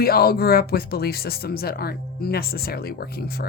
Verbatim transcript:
We all grew up with belief systems that aren't necessarily working for